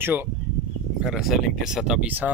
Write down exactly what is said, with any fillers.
Para hacer limpieza tapizada.